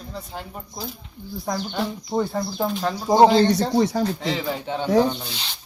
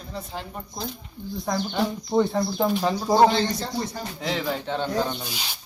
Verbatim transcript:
এখানে সাইনবোর্ড কই সাইনবোর্ড কই সাইনবোর্ড তো আমি তোর হয়ে গেছে কই সাইনবোর্ড এই ভাই দাঁড়ান দাঁড়ান